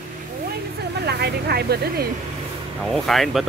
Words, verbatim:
โอ้ยมันซื้อมันหลายดิขายเบิดด้วยนี่โอ้ขายเบิด